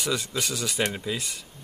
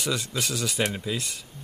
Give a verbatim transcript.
This is, this is a standard piece.